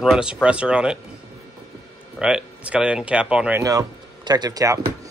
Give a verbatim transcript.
run a suppressor on it. Right? It's got an end cap on right now, protective cap.